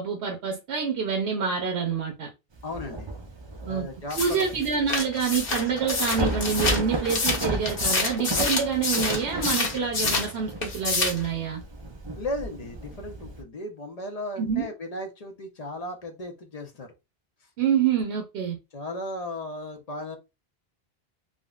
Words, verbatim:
Job పర్పస్‌గా ఇంక ఇవన్నీ మారారనమాట. అవునండి. ఆహ్, ఓకే. జాబ్ పూజా పర్పస్. విధానాలు గాని, పండగలు కానివ్వండి, మీరు ఇన్ని ప్లేసెస్ తిరిగారు కదా! డిఫరెంట్‌గానే ఉన్నాయా? మనకిలాగే మన సంస్కృతిలాగే ఉన్నాయా? లేదండి. డిఫరెంట్ ఉంటుంది. బొంబాయిలో హుహు. అంటే వినాయక చవితి చాలా పెద్ద ఎత్తున చేస్తారు. హుహు. ఓకే. చాలా బాగా